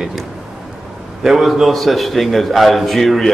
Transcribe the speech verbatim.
There was no such thing as Algeria